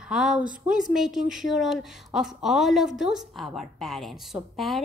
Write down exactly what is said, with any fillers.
house, who is making sure all of all of those? Our parents. So parents